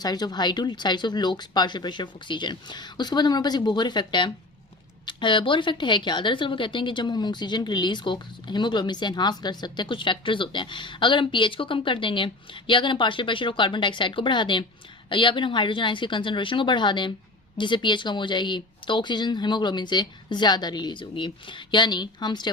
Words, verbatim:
Sides of high two sides of low partial pressure of oxygen. उसके बाद हमारे पास एक बोहर इफेक्ट है। बोहर इफेक्ट है क्या? दरअसल वो कहते हैं कि जब हम ऑक्सीजन की रिलीज को हीमोग्लोबिन से एनहांस कर सकते हैं, कुछ फैक्टर्स होते हैं। अगर हम पीएच को कम कर देंगे, या अगर हम partial pressure of carbon dioxide को बढ़ा दें, या फिर हम हाइड्रोजन आयंस की कंसंट्रेशन को बढ़ा दें जिससे पीएच कम हो जाएगी, तो ऑक्सीजन हीमोग्लोबिन से ज़्यादा रिलीज होगी। यानी हम